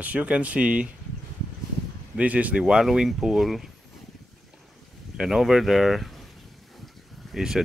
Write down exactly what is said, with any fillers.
As you can see, this is the wallowing pool, and over there is a